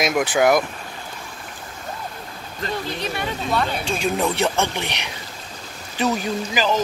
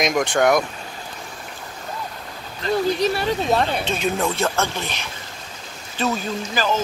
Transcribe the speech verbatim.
Rainbow trout. Dude, you get mad at the water. Do you know you're ugly? Do you know?